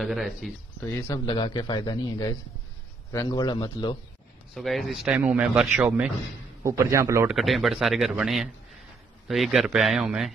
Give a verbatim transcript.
लग रहा है चीज, तो ये सब लगा के फायदा नहीं है गाइज, रंग वाला मत लो। सो गाइज इस टाइम हूँ मैं वर्कशॉप में, ऊपर जहाँ प्लॉट कटे हैं बड़े सारे घर बने हैं, तो एक घर पे आया हूँ मैं।